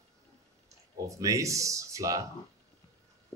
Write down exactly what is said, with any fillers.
of maize flour